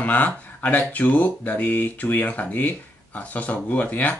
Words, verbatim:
Sama ada cu dari cuy yang tadi, uh, sosogu artinya